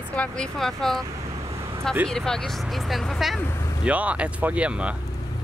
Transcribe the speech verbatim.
Vi får I hvert fall ta fire fag I stedet for fem. Ja, ett fag hjemme.